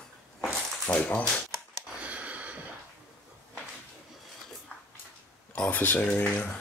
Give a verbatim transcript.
Light off. Office area.